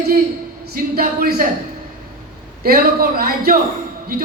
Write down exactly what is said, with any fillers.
চিন্তা কৰিছে তেওঁলোকৰ ৰাজ্য